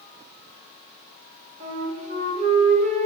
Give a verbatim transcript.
(no speech)